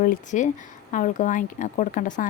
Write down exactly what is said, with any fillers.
വിളിച്ച് അവൾക്ക് വാങ്ങി കൊടുക്കേണ്ട സാധനം